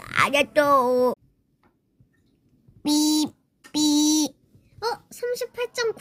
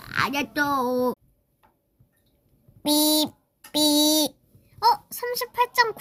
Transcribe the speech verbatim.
ありがとう。삐 삐 어 삼십팔 점